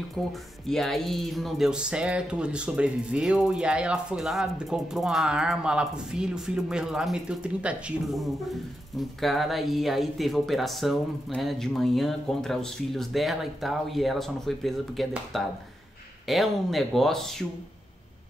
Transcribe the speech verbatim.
e aí não deu certo, ele sobreviveu, e aí ela foi lá, comprou uma arma lá pro filho, o filho lá meteu trinta tiros no, no cara, e aí teve a operação, né, de manhã contra os filhos dela e tal, e ela só não foi presa porque é deputada. É um negócio